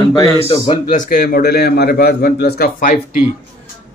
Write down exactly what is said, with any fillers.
भाई तो one plus के मॉडल है हमारे पास, वन प्लस का फाइव टी